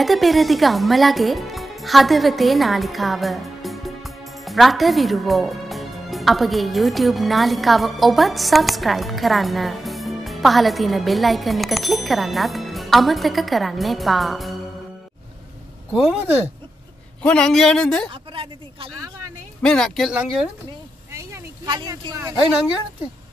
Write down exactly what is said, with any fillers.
ඇත පෙරදිග අම්මලාගේ හදවතේ නාලිකාව රට විරුවෝ අපගේ YouTube නාලිකාව ඔබත් subscribe කරන්න. පහළ තියෙන bell icon එක click කරන්නත් අමතක කරන්න එපා. කොහමද? කො නංගියානේද? අපරාධ ඉතින් කලින් ආවානේ. මේ නක්කල් නංගියානේද? මේ ඇයි යන්නේ කලින් කියන්නේ. ඇයි නංගියානේද?